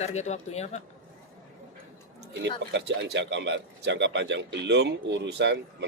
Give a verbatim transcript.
target waktunya, Pak? Ini pekerjaan jangka, jangka panjang, belum urusan